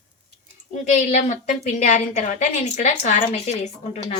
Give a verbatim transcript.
ఇంకా ఇలా మొత్తం పిండి ఆరిన తర్వాత నేను ఇక్కడ కారం అయితే వేసుకుంటున్నాను.